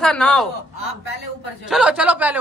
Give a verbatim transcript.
था नाव। आप पहले ऊपर चलो चलो पहले